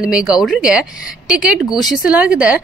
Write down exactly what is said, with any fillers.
ಮೇಘ ಅವರಿಗೆ ಟಿಕೆಟ್ ಘೋಷಿಸಲಾಗಿದೆ.